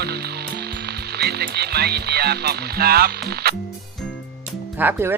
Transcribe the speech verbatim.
ดูทูสวิตสกีไม้อินเดียขอบคุณครับครับคือเว